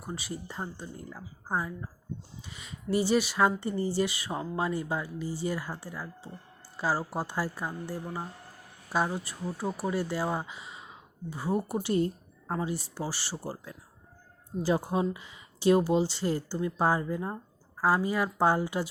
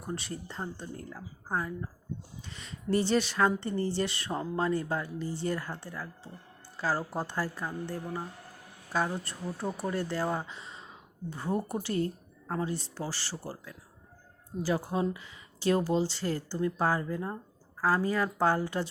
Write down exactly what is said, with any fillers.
তখন সিদ্ধান্ত নিলাম আর নয়, নিজের শান্তি নিজের সম্মান এবার নিজের হাতে রাখবো। কারো কথায় কান দেব না, কারো ছোট করে দেওয়া ভ্রুকুটি আমার স্পর্শ করবে না। যখন কেউ বলছে তুমি পারবে না, আমি আর পাল্টা